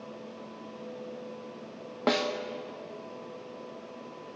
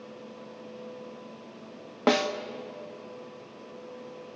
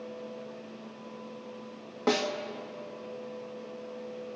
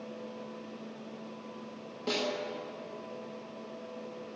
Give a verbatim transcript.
(no speech)